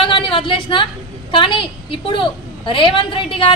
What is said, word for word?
వదిలేసిన కానీ ఇప్పుడు రేవంత్ రెడ్డి గారు